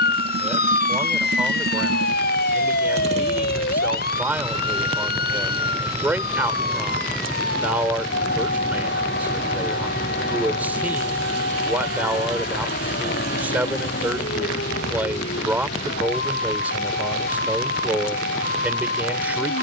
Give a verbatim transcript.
and the head, flung it upon the ground, and began beating himself violently upon the head with a great outcry. Thou art the first man, said Zadok, who has seen what thou art about to see. Seven and thirty years. Clay dropped the golden basin upon the stone floor and began shrieking